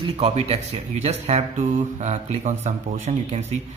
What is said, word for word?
Copy text here. You just have to uh, click on some portion. You can see